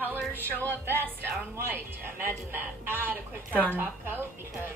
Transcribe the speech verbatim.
Colors show up best on white. Imagine that. Add a quick dry top coat because